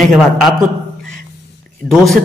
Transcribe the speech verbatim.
के बाद आपको दो से